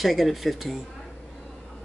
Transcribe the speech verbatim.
Check it at fifteen.